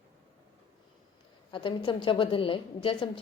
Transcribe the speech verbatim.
आता मी चमचा बदलला आहे. ज्या चमचा